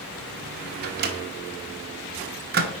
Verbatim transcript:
(no speech)